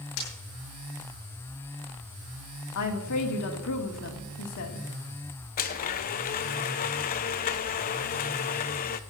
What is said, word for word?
I am afraid you don't approve of them, he said.